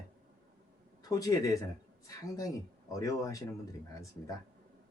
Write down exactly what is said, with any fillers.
토지에 대해서는 상당히 어려워하시는 분들이 많습니다.